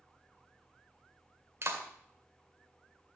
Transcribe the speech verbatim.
(no speech)